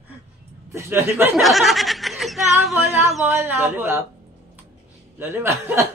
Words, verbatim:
Lollipop. Lollipop. Lollipop. Lollipop.